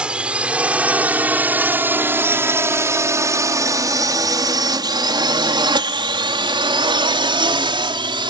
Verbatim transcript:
(no speech)